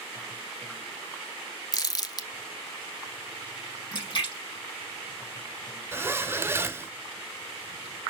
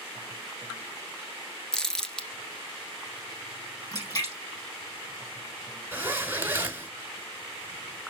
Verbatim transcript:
(no speech)